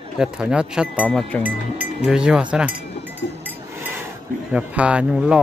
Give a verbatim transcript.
giờ thở nhót chắc tỏ mà chừng nhiều nhiều thế nào giờ pha nhung lo